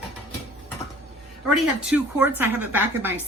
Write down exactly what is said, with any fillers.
I already have two quarts. I have it back in my